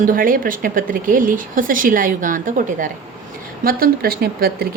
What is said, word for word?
ಒಂದು ಹಳೆಯ ಪ್ರಶ್ನೆ ಪತ್ರಿಕೆಯಲ್ಲಿ ಹೊಸ ಶಿಲಾಯುಗ ಅಂತ ಕೊಟ್ಟಿದ್ದಾರೆ. ಮತ್ತೊಂದು ಪ್ರಶ್ನೆ ಪತ್ರಿಕೆ